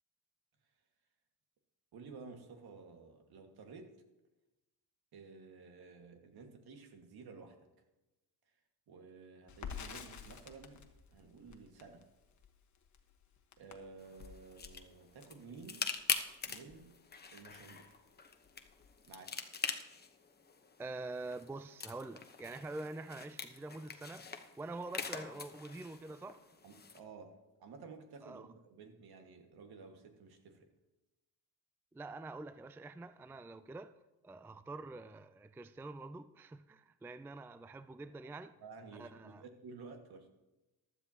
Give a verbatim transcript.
قول لي بقى يا مصطفى، لو اضطريت آه، ان انت تعيش في جزيرة لوحدك وهتعيش لمدة مثلا هنقول سنة. آه، تاخد مين من المشاهير معاك؟ أه بص هقول لك، يعني احنا بما ان احنا هنعيش في جزيره مده سنه وانا وهو بس موجودين وكده، صح؟ عم- اه عامة ممكن تاخد ولد اه. او بنت، يعني راجل او ست مش تفرق. لا انا هقول لك يا باشا، احنا انا لو كده آه، هختار آه، كريستيانو رونالدو لان انا بحبه جدا يعني. يعني في الفيديوهات آه، طول الوقت ولا؟